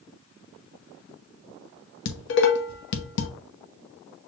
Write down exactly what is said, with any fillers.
(no speech)